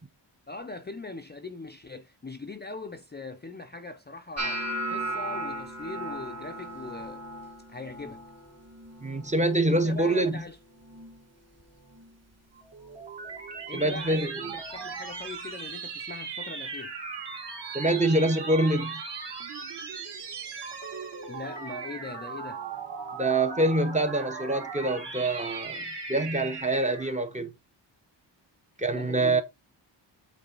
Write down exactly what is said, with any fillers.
اه ده فيلم مش قديم، مش مش جديد قوي، بس فيلم حاجه بصراحه، قصه وتصوير وجرافيك وهيعجبك. مم، سمعت انت جوراسيك بقى انت وورلد؟ عايش، انت سمعت بقى فيلم عايز ترشح لي حاجه طيب كده من اللي انت بتسمعها في الفتره الاخيره؟ سمعت جوراسيك وورلد؟ لا، ما ايه ده، ده ايه ده؟ ده فيلم بتاع ديناصورات كده وبتاع، بيحكي عن الحياة القديمة وكده. ده كان. قديم؟